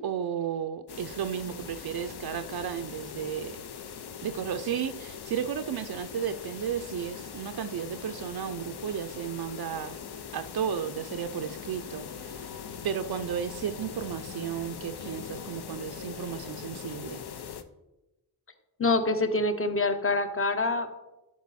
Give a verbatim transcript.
¿O es lo mismo que prefieres cara a cara en vez de, de correo? Sí, sí recuerdo que mencionaste, depende de si es una cantidad de personas o un grupo, ya se manda a todos, ya sería por escrito. Pero cuando es cierta información, ¿qué piensas? Como cuando es información sensible. No, que se tiene que enviar cara a cara